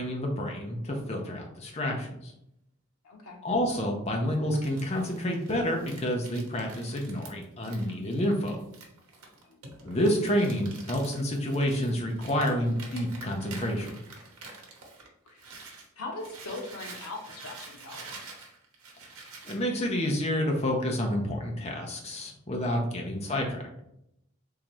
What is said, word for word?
the brain to filter out distractions. Okay. Also, bilinguals can concentrate better because they practice ignoring unneeded info. This training helps in situations requiring deep concentration. How does filtering out distractions help? It makes it easier to focus on important tasks without getting sidetracked.